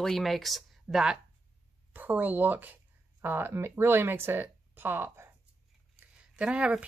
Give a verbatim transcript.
really makes that pearl look, uh, really makes it pop. Then I have a